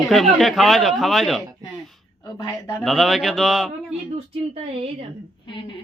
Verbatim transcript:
মুখে মুখে খাওয়াই দাও খাওয়াই দাও দাদা ভাইকে দাও কি দুশ্চিন্তা এই যাবে।